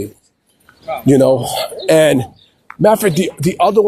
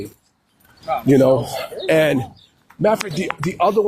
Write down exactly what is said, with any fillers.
you know. And matter of fact, the, the other